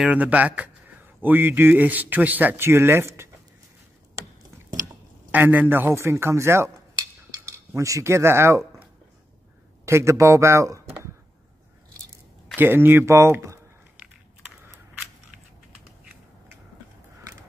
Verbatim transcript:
Here on the back, all you do is twist that to your left, and then the whole thing comes out. Once you get that out, take the bulb out, get a new bulb,